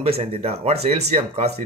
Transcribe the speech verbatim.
by sin theta. What's L C M? Cos theta.